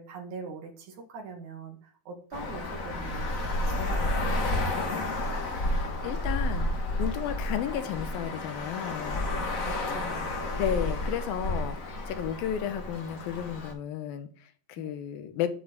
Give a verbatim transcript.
반대로 오래 지속하려면 어떤 요소들이 있어야 일단 운동을 가는 게 재밌어야 되잖아요. 그쵸. 네. 그래서 제가 목요일에 하고 있는 근력 운동은 그 맵